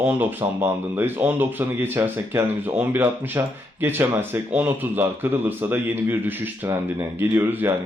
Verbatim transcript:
on doksan bandındayız. on doksanı geçersek kendimizi on bir altmışa, geçemezsek on otuzlar kırılırsa da yeni bir düşüş trendine geliyoruz. Yani